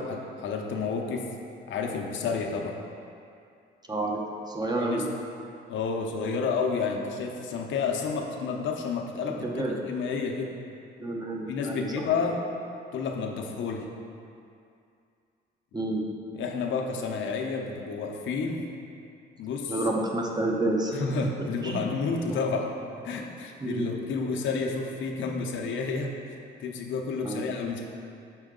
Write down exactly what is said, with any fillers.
حضرت مواقف، عارف البسارية طبعا. اه صغيرة دي. اه صغيرة قوي، يعني انت شايف السمكية اصلا ما بتتنضفش، لما بتتقلب بتتاكل زي ما هي كده. في ناس بتجيبها تقول لك نضفهولي. امم احنا بقى كصنايعية بنبقوا واقفين. بص. نضرب بخمس تلاتاس. بنبقوا هنموت طبعا. كيلو كيلو بسارية، شوف فيه كام بسارية. تمسك بقى كل بسارية على